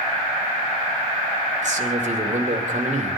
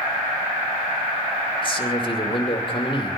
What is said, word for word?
I see her through the window coming in.